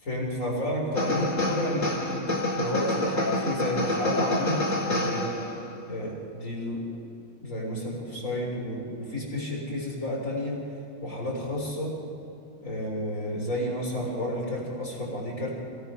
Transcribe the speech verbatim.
فهمت، ففعلا كنت بفكر ان إن هو يشوف حاجه فيه زي حاله عامه آه، دي زي مثلا اوفسايد، وفي سبيشال كيسز بقى تانية وحالات خاصة، آه، زي مثلا حوار الكارت الأصفر بعديه كارت